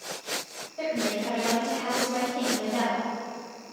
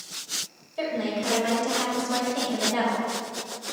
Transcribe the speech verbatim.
Certainly, I'd like to have his wife take me down.